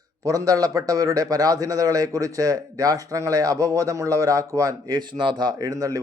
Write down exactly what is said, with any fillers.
പുറന്തള്ളപ്പെട്ടവരുടെ പരാധീനതകളെക്കുറിച്ച് രാഷ്ട്രങ്ങളെ അവബോധമുള്ളവരാക്കുവാൻ യേശുനാഥ എഴുന്നള്ളി